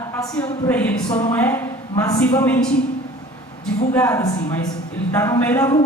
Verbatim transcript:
está passeando por aí, ele só não é massivamente divulgado, assim, mas ele está no meio da rua.